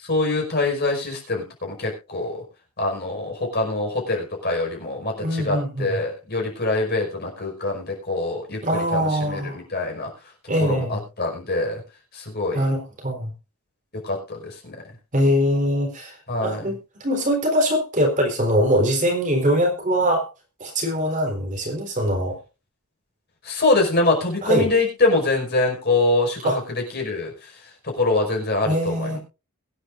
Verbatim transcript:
そういう滞在システムとかも結構、あの、他のホテルとかよりもまたうんう違っんうん。て、よりプライベートな空間でこう、ゆっくり楽しめるみああ、たいなとえころもあえ、ったんで、すごなるいほど。良かったですね。ええ、あ、はい。でもそういった場所ってやっぱりそのもう事前に予約は必要なんですよね、その、そうですね、まあ、飛び込みはい。で行っても全然こう、宿あ、泊できるところは全然あると思います。ええ、